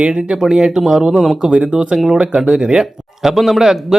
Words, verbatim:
ഏഴിൻ്റെ പണിയായിട്ട് മാറുമെന്ന് നമുക്ക് വരും ദിവസങ്ങളിലൂടെ കണ്ടുതന്നെറിയാം. അപ്പം നമ്മുടെ അക്ബർ